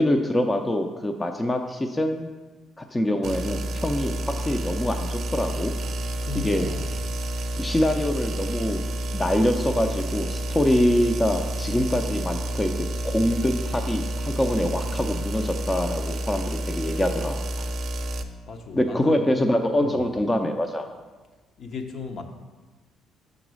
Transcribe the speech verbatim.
를 들어봐도 그 마지막 시즌 같은 경우에는 평이 확실히 너무 안 좋더라고. 이게 시나리오를 너무 날렸어가지고 스토리가 지금까지 만든 그 공든 탑이 한꺼번에 왁 하고 무너졌다라고 사람들이 되게 얘기하더라. 맞아. 근데 그거에 나도 대해서 나도 어느 정도 동감해. 맞아. 이게 좀 막